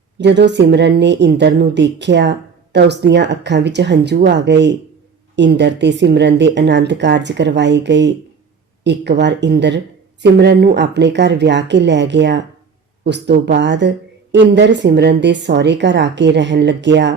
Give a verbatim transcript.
ਜਦੋਂ ਸਿਮਰਨ ਨੇ ਇੰਦਰ ਨੂੰ ਦੇਖਿਆ ਤਾਂ ਉਸ ਦੀਆਂ ਅੱਖਾਂ ਵਿੱਚ ਹੰਝੂ ਆ ਗਏ। ਇੰਦਰ ਤੇ ਸਿਮਰਨ ਦੇ ਆਨੰਦ ਕਾਰਜ ਕਰਵਾਏ ਗਏ। ਇੱਕ ਵਾਰ ਇੰਦਰ ਸਿਮਰਨ ਨੂੰ ਆਪਣੇ ਘਰ ਵਿਆਹ ਕੇ ਲੈ ਗਿਆ। ਉਸ ਤੋਂ ਬਾਅਦ ਇੰਦਰ ਸਿਮਰਨ ਦੇ ਸਹੁਰੇ ਘਰ ਆ ਕੇ ਰਹਿਣ ਲੱਗਿਆ।